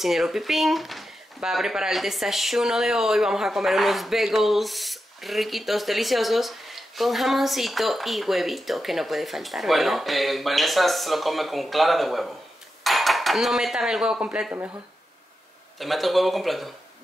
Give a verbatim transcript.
Cocinero Pipín va a preparar el desayuno de hoy. Vamos a comer unos bagels riquitos, deliciosos, con jamoncito y huevito, que no puede faltar, ¿verdad? Bueno, eh, Vanessa se lo come con clara de huevo. No metan el huevo completo, mejor. ¿Te metes el huevo completo?